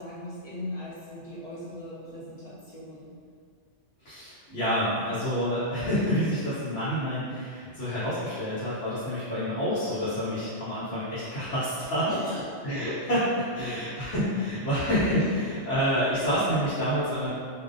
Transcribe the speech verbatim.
Sagen, das Innen als so die äußere Präsentation? Ja, also, wie sich das im Nachhinein so herausgestellt hat, war das nämlich bei ihm auch so, dass er mich am Anfang echt gehasst hat. Weil, äh, ich saß nämlich damals in 'nem